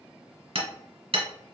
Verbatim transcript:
(no speech)